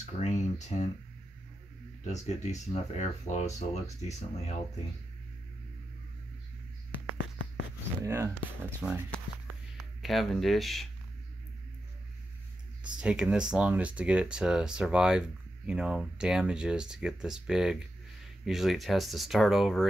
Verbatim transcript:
green tint. Does get decent enough airflow, so it looks decently healthy. So yeah, that's my Cavendish. It's taken this long just to get it to survive, you know, damages, to get this big. Usually it has to start over